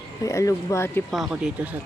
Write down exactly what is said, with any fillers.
May alugbati pa ako dito sa